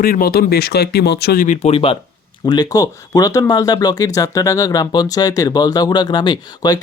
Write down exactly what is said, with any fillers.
রাজপুরীর মতন বেশ কয়েকটি মৎস্যজীবীর পরিবার। উল্লেখ্য, পুরাতন মালদা ব্লকের যাত্রাডাঙ্গা গ্রাম পঞ্চায়েতের বলদাহুড়া গ্রামে কয়েকটি